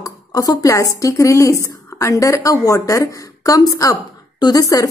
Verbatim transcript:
of a plastic released under a water comes up to the surface